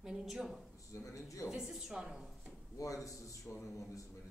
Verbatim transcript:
Meningioma. This is a meningioma. This is schwannoma. Why this is schwannoma and this is meningioma?